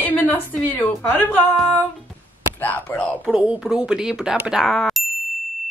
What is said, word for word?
i min neste video. Ha det bra!